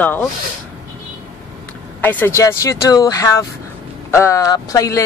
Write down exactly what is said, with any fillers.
I suggest you to have a playlist